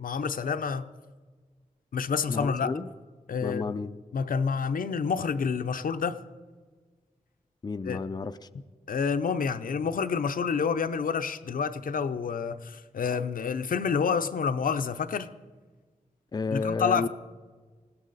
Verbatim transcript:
مع عمرو سلامه. مش باسم مع سمرة، لا. مين؟ مع آه، مع مين؟ ما كان مع مين المخرج المشهور ده؟ مين ما ما اعرفش. آه، المهم يعني المخرج المشهور اللي هو بيعمل ورش دلوقتي كده، والفيلم اللي هو اسمه لا مؤاخذة، فاكر؟ اللي كان آه طالع